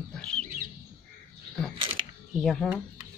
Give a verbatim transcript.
हाँ, यहाँ